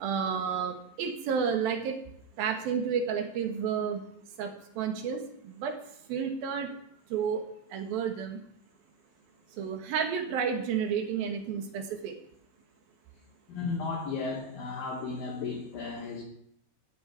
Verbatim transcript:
Uh, it's uh, like it taps into a collective uh, subconscious, but filtered through algorithm. So, have you tried generating anything specific? Mm, Not yet. I have been a bit uh, hesitant